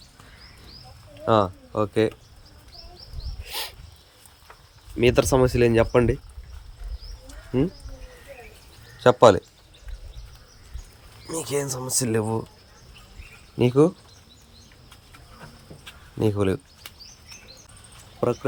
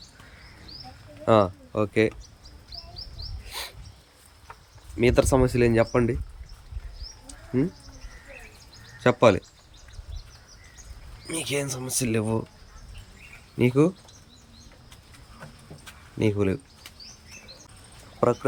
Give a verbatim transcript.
Okay, మీ ఇతర సమస్యలు ఏం చెప్పండి, చెప్పాలి. మీకేం సమస్యలు లేవు? నీకు నీకు లేవు. ప్రకృతి